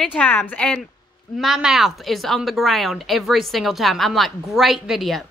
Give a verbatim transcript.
times, and my mouth is on the ground every single time. I'm like, great video.